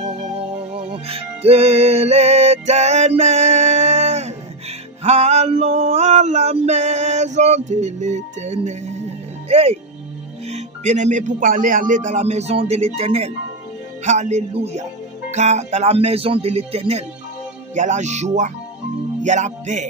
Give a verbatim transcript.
de l'Éternel. Allons à la maison de l'Éternel. Hey! Bien-aimé, pourquoi aller aller dans la maison de l'Éternel? Alléluia. Car dans la maison de l'Éternel, il y a la joie, il y a la paix,